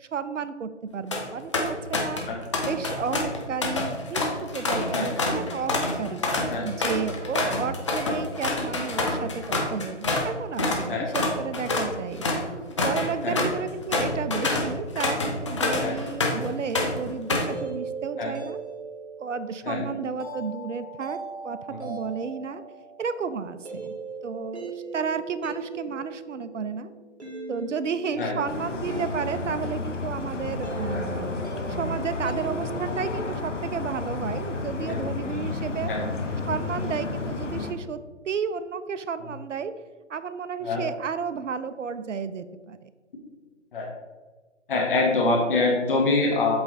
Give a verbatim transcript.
সম্মান করতে পারবো। অনেকে হচ্ছে না বেশ অহংকারী, অহংকারী যে ও অর্থ নেই কেন আমি ওর সাথে কথা বলবো, কেমন আমার বিশেষ করে দেখা যায় বড়লোকদের ভিতরে কিন্তু এটা বেশি। তার বলে গরিবদের সাথে মিশতেও চায় না, সম্মান দেওয়া তো দূরে থাক, কথা তো বলেই না, এরকমও আছে। তো তারা আর কি মানুষকে মানুষ মনে করে না। তো যদি সম্মান দিতে পারে তাহলে কিন্তু আমাদের সমাজে তাদের অবস্থাটাই কিন্তু সব থেকে ভালো হয়। যদিও ধনী হিসেবে সম্মান দেয়, কিন্তু যদি সে সত্যিই অন্যকে সম্মান দেয়, আমার মনে হয় সে আরো ভালো পর্যায়ে যেতে পারে। হ্যাঁ, একদম আপনি একদমই আ